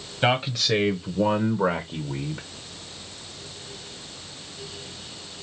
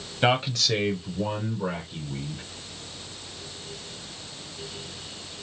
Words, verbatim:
Doc had saved one Bracky weed.